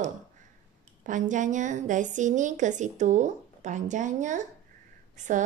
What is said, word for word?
Panjangnya dari sini ke situ, panjangnya se